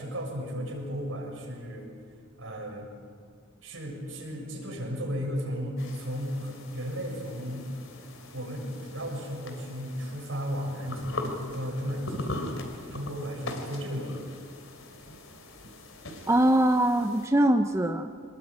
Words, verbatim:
告诉你说这个博物馆是呃是是基督神作为一个从从人类从我们古老的时候去出发往南极和东南极通过还是做这个。哦，这样子。